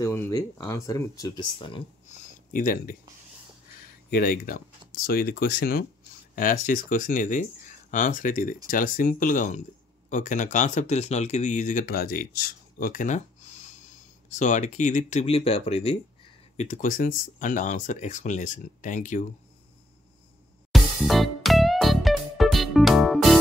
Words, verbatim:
ఉంది ఆన్సర్ మీకు చూపిస్తాను. ఇదండి ఈ డయాగ్రామ్. సో ఇది క్వశ్చన్, యాస్టీస్ క్వశ్చన్, ఇది ఆన్సర్ అయితే ఇది చాలా సింపుల్గా ఉంది. ఓకేనా, కాన్సెప్ట్ తెలిసిన వాళ్ళకి ఇది ఈజీగా డ్రా చేయొచ్చు. ఓకేనా, సో వాడికి ఇది ట్రిపుల్ ఈ పేపర్ ఇది with questions and answer explanation. Thank you.